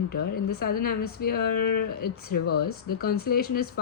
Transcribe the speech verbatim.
winter. In the southern hemisphere, it's reversed. The constellation is